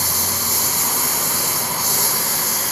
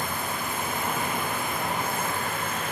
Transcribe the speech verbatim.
(no speech)